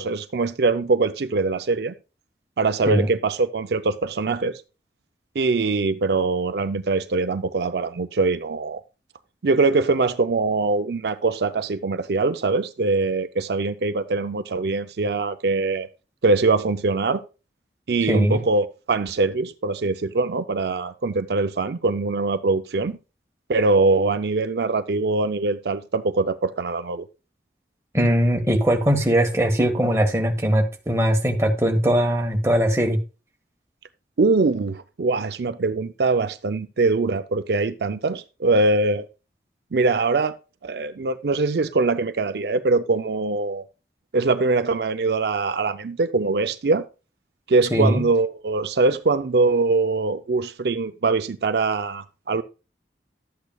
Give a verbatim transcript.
es como estirar un poco el chicle de la serie para saber sí. qué pasó con ciertos personajes, y, pero realmente la historia tampoco da para mucho y no... Yo creo que fue más como una cosa casi comercial, ¿sabes? De que sabían que iba a tener mucha audiencia, que, que les iba a funcionar, y sí. un poco fanservice, por así decirlo, ¿no? Para contentar el fan con una nueva producción, pero a nivel narrativo, a nivel tal, tampoco te aporta nada nuevo. Mm, ¿y cuál consideras que ha sido como la escena que más, más te impactó en toda, en toda la serie? Uh, wow, es una pregunta bastante dura porque hay tantas. Eh, mira, ahora eh, no, no sé si es con la que me quedaría, eh, pero como es la primera que me ha venido a la, a la mente, como bestia, que es sí. cuando, ¿sabes? Cuando Gus Fring va a visitar a, a